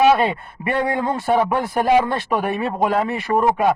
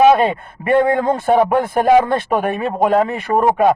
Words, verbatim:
هغه بیا ویل مونږ سره بل سلار نشته دایمي غلامي شروع کړه